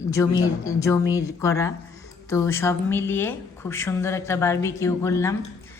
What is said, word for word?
জমির জমির করা। তো সব মিলিয়ে খুব সুন্দর একটা বারবিকিউ করলাম।